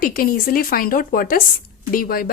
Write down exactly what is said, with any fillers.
you can easily find out what is dy by